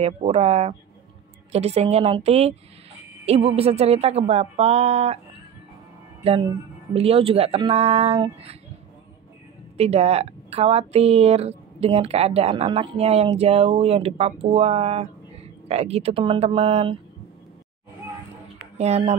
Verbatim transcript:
Jayapura. Jadi sehingga nanti ibu bisa cerita ke bapak dan beliau juga tenang, tidak khawatir dengan keadaan anaknya yang jauh, yang di Papua, kayak gitu teman-teman. Ya, nam